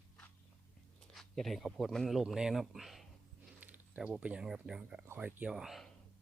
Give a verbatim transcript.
จะให้ข้าวโพดมันล่มแน่นะครับแต่บ่เป็นอย่างครับเดี๋ยวก็คอยเกี่ยว